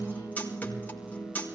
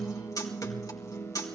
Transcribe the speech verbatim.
(no speech)